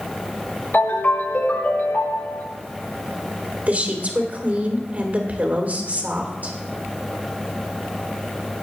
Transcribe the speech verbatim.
The sheets were clean and the pillows soft.